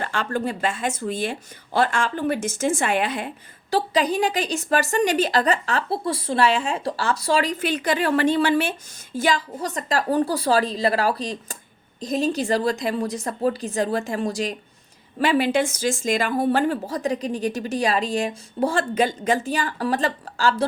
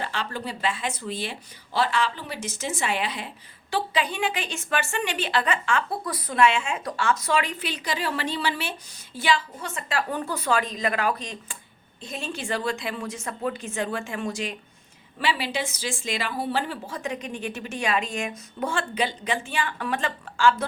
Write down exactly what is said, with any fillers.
आप लोग में बहस हुई है और आप लोग में डिस्टेंस आया है, तो कहीं ना कहीं इस पर्सन ने भी अगर आपको कुछ सुनाया है तो आप सॉरी फील कर रहे हो मन ही मन में, या हो सकता है उनको सॉरी लग रहा हो कि हीलिंग की ज़रूरत है, मुझे सपोर्ट की ज़रूरत है, मुझे मैं मेंटल स्ट्रेस ले रहा हूँ, मन में बहुत तरह की निगेटिविटी आ रही है, बहुत गल गलतियाँ मतलब आप दोनों